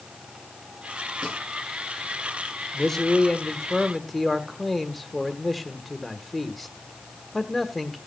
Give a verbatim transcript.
Misery and infirmity are claims for admission to thy feast, but nothing